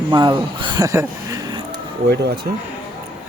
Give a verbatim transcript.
মাল ওয়েটও আছে।